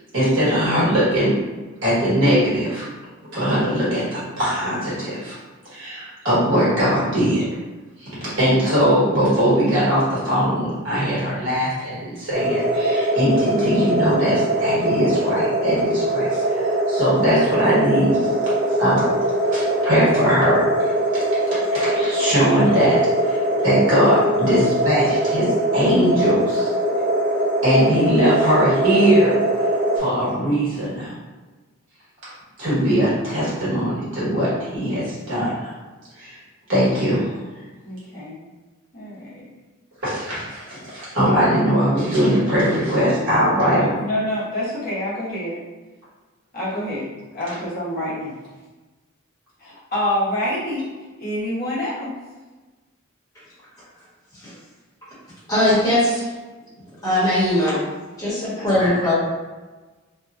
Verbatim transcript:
instead of her looking at the negative, for her to look at the positive of what God did. And so before we got off the phone, I had her laughing and saying, and do, do you know that's, that is right, that is right. So that's what I need, um, prayer for her, showing that, that God dispatched his angels and he left her here for a reason, to be a testimony to what he has done. Thank you. Um, I didn't know I was doing the prayer request. I'll write them. No, no, that's okay. I'll go ahead. I'll go ahead because I'm writing. All righty. Anyone else? Uh, yes, uh, Naima, just a prayer request.